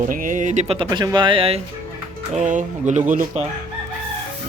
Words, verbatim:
Eh, di pa tapos yung bahay ay. Oh, gulo-gulo pa.